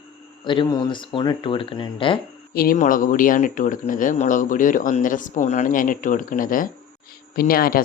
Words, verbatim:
ഒരു മൂന്ന് സ്പൂൺ ഇട്ട് കൊടുക്കുന്നുണ്ട്. ഇനി മുളക് പൊടിയാണ് ഇട്ട് കൊടുക്കുന്നത്. മുളക് പൊടി ഒരു ഒന്നര സ്പൂണാണ് ഞാൻ ഇട്ട് കൊടുക്കുന്നത്. പിന്നെ അര